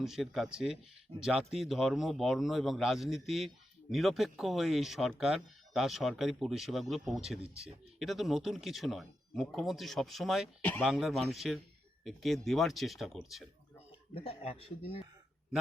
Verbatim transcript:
মানুষের কাছে জাতি ধর্ম বর্ণ এবং রাজনীতি নিরপেক্ষ হয়ে এই সরকার তার সরকারি পরিষেবাগুলো পৌঁছে দিচ্ছে। এটা তো নতুন কিছু নয়, মুখ্যমন্ত্রী সবসময় বাংলার মানুষের কে দেওয়ার চেষ্টা করছেন। একশো দিনের